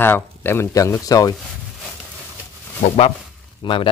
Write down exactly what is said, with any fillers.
thao để mình trần nước sôi bột bắp mà mình đã